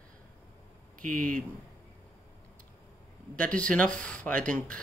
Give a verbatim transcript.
कि that is enough. I think